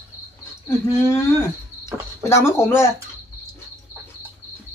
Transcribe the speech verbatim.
อือหือไปดำไม่ขมเลย